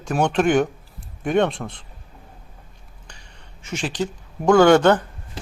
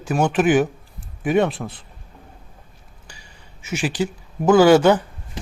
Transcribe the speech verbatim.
Tim oturuyor. Görüyor musunuz? Şu şekil. Buralara da